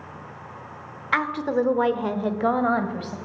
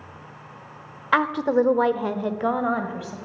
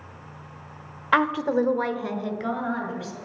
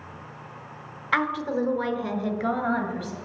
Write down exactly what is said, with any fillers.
After the little white hen had gone on for some